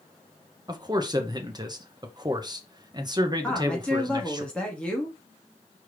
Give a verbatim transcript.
Of course, said the hypnotist. Of course. And surveyed the ah, table for his next... Ah, my dear Lovell, is that you?